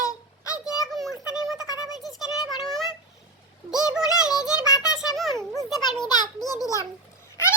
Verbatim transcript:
এই তুই এরকম মুস্তানের মতো কথা বলছিস কেন রে বড় মামা? দেবো না লেজের বাতাস এমন, বুঝতে পারবি, দেখ দিয়ে দিলাম। আরে